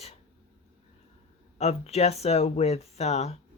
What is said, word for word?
of gesso with uh,